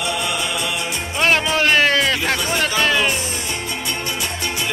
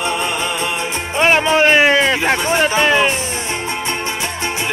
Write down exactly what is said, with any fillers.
¡Hola, Mode! ¡Sacúdete!